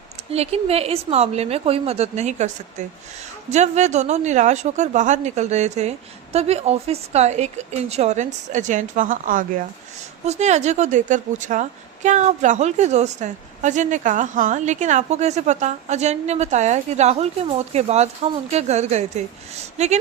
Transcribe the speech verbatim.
लेकिन वे इस मामले में कोई मदद नहीं कर सकते। जब वे दोनों निराश होकर बाहर निकल रहे थे तभी ऑफिस का एक इंश्योरेंस एजेंट वहां आ गया। उसने अजय को देखकर पूछा, क्या आप राहुल के दोस्त हैं? अजय ने कहा, हाँ, लेकिन आपको कैसे पता? एजेंट ने बताया कि राहुल की मौत के बाद हम उनके घर गए थे, लेकिन